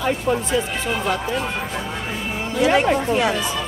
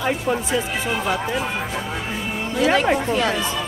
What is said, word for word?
Hay policías que son rateros. No hay confianza.